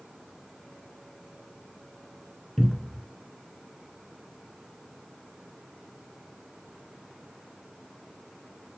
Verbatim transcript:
(no speech)